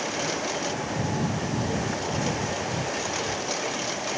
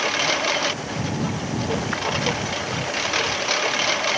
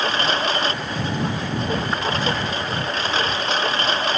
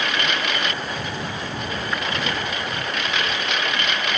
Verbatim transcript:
(no speech)